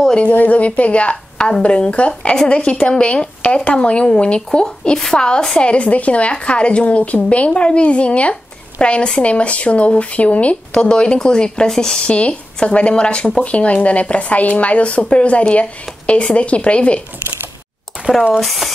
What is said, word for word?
cores, eu resolvi pegar a branca. Essa daqui também é tamanho único. E fala sério, essa daqui não é a cara de um look bem Barbiezinha pra ir no cinema assistir o um novo filme. Tô doida, inclusive, pra assistir. Só que vai demorar, acho que um pouquinho ainda, né, pra sair. Mas eu super usaria esse daqui pra ir ver. Próximo.